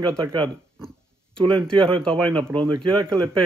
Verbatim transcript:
atacar. Tú le entierras esta vaina por donde quiera que le pegue.